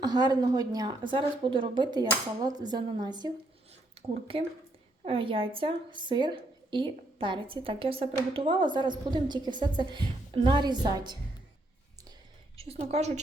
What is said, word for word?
Гарного дня! Зараз буду робити я салат з ананасів, курки, яйця, сир і перець. Так, я все приготувала, зараз будемо тільки все це нарізати. Чесно кажучи,